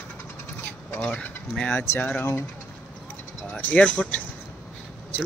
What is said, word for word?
और मैं आज जा रहा हूँ एयरपोर्ट।